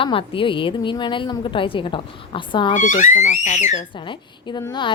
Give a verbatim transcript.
മത്തിയോ ഏത് മീൻ വേണമെങ്കിലും നമുക്ക് ട്രൈ ചെയ്യാം കേട്ടോ. അസാധ്യ ടേസ്റ്റാണ്, അസാധ്യ ടേസ്റ്റാണ്. ഇതൊന്നും